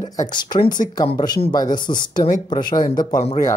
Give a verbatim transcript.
extrinsic compression by the systemic pressure in the pulmonary artery.